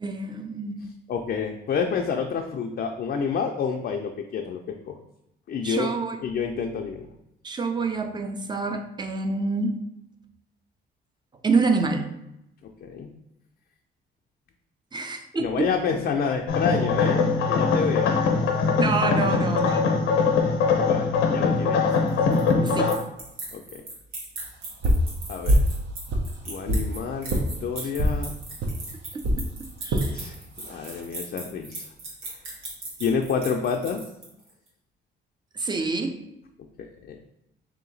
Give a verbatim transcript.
Em, Ok, puedes pensar otra fruta, un animal o un país, lo que quieras, lo que escoges. Y yo, yo voy, y yo intento adivinar. yo voy a pensar en, en un animal. Ok. No vayas a pensar nada extraño, ¿eh? Que ya te veo. No, no, no, no. Vale, ya lo tienes. Sí. Ok. A ver. Tu animal, Victoria. Madre mía, esa risa. ¿Tiene cuatro patas? Sí. Ok.